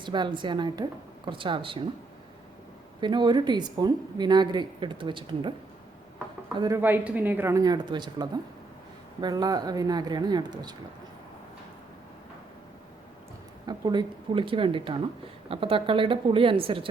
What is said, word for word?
Balance ചെയ്യാനായിട്ട് കുറച്ച് ആവശ്യമാണ്. പിന്നെ ഒരു ടീസ്പൂൺ വിനാഗിരി എടുത്ത് വെച്ചിട്ടുണ്ട്. അതൊരു വൈറ്റ് വിനേഗറാണ് ഞാൻ എടുത്ത് വെച്ചിട്ടുള്ളത്. വെള്ള വിനാഗിരിയാണ് ഞാൻ എടുത്ത് വെച്ചിട്ടുള്ളത്. പുളി പുളിക്ക് വേണ്ടിയിട്ടാണ്. അപ്പോൾ തക്കാളിയുടെ പുളി അനുസരിച്ച്